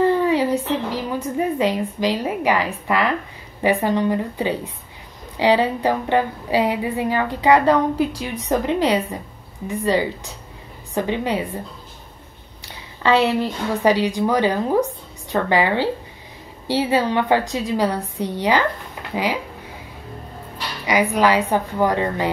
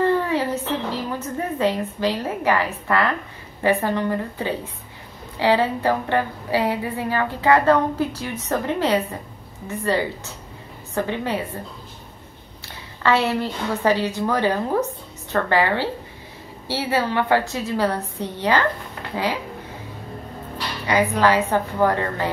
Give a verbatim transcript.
Ah, eu recebi muitos desenhos bem legais, tá? Dessa número três. Era então para é, desenhar o que cada um pediu de sobremesa. Dessert. Sobremesa. A Amy gostaria de morangos, strawberry. E uma fatia de melancia, né? A slice of watermelon.